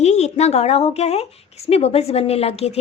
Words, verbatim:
ये इतना गाढ़ा हो गया है कि इसमें बबल्स बनने लग गए थे।